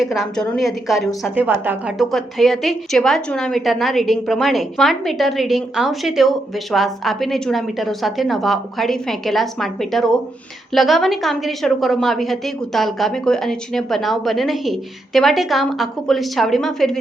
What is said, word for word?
ગ્રામજનોની અધિકારીઓ સાથે વાટાઘાટો થઈ હતી, જે બાદ જૂના મીટરના રીડિંગ પ્રમાણે સ્માર્ટ મીટર રીડિંગ આવશે તેવો વિશ્વાસ આપીને જૂના મીટરો સાથે નવા ઉખાડી ફેંકેલા સ્માર્ટ મીટરો લગાવવાની કામગીરી શરૂ કરવામાં આવી હતી. ગુતાલ ગામે કોઈ અનિચ્છનીય બનાવ બને નહીં તે માટે ગામ આખું પોલીસ છાવડીમાં ફેરવી